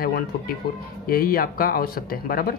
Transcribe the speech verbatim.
है one forty four, यही आपका औसत है, बराबर।